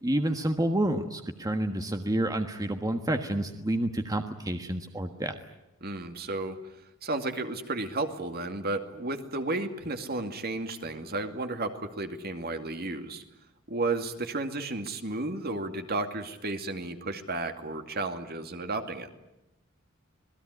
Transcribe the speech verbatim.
Even simple wounds could turn into severe, untreatable infections, leading to complications or death. Mm, so sounds like it was pretty helpful then, but with the way penicillin changed things, I wonder how quickly it became widely used. Was the transition smooth, or did doctors face any pushback or challenges in adopting it?